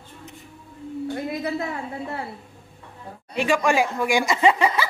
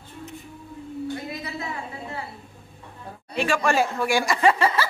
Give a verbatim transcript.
Uy, uy, dandan, dandan. Igop ulit, hugin.